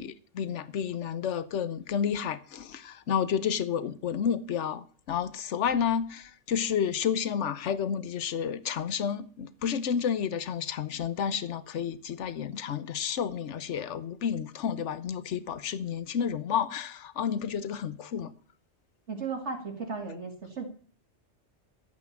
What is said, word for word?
比男比男的更更厉害。那我觉得这是我我的目标。然后此外呢，就是修仙嘛，还有一个目的就是长生，不是真正意义的长长生，但是呢可以极大延长你的寿命，而且无病无痛，对吧？你又可以保持年轻的容貌，哦，你不觉得这个很酷吗？你这个话题非常有意思，是